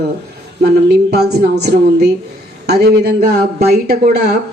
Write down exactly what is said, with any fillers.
మనం నింపాల్సిన అవసరం ఉంది. అదేవిధంగా బయట కూడా